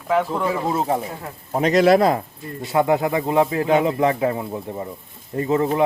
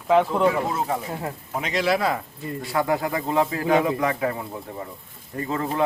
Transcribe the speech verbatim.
অনেকে নেয় না সাদা সাদা গোলাপি, এটা হলো ব্ল্যাক ডায়মন্ড বলতে পারো। এই গরুগুলো